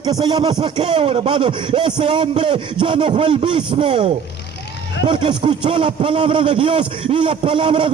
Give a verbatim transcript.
que se llama Zaqueo, hermano, ese hombre ya no fue el mismo, porque escuchó la palabra de Dios y la palabra de